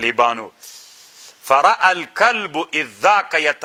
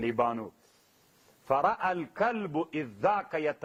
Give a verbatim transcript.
libanu. Fara al-kalbu idh dhaka